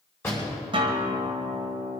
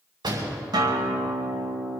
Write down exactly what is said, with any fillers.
(no speech)